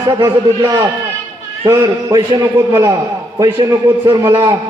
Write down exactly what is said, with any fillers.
हसत हसत उठला, सर पैसे नकोत मला, पैसे नकोत सर मला,